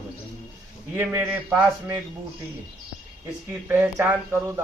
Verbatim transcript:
ये मेरे पास में एक बूटी है, इसकी पहचान करो।